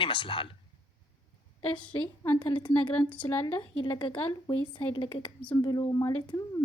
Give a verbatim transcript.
ይመስልሃል? እሺ አንተ ልትነግረን ትችላለህ? ይለቀቃል ወይስ አይለቀቅም? ዝም ብሎ ማለትም